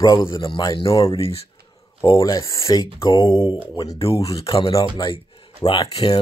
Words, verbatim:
brothers and the minorities, all that fake gold when dudes was coming up like Rakim